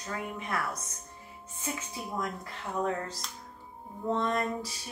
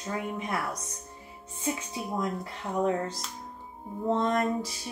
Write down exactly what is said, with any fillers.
dream house. sixty-one colors. One, two.